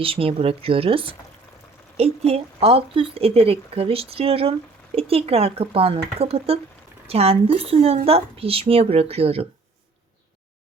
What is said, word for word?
pişmeye bırakıyoruz. Eti alt üst ederek karıştırıyorum ve tekrar kapağını kapatıp kendi suyunda pişmeye bırakıyorum.